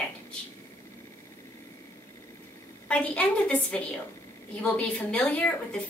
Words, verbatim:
package. By the end of this video, you will be familiar with the